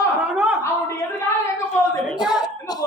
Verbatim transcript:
அவனுடைய எதிர்காலம் எங்க போகுது? எங்க போகுது?